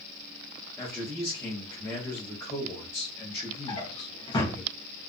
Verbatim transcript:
After these came the commanders of the cohorts and tribunes,